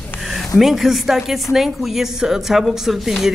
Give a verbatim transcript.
Մենք հստակեցնենք ու ես ցավոք սրտի